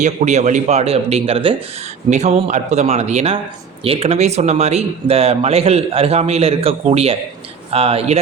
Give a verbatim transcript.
செய்யக்கூடிய வழிபாடு அப்படிங்கிறது மிகவும் அற்புதமானது. ஏன்னா ஏற்கனவே சொன்ன மாதிரி இந்த மலைகள் அருகாமையில் இருக்கக்கூடிய இட